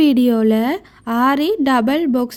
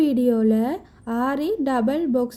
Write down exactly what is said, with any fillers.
வீடியோவில் ஆரி double box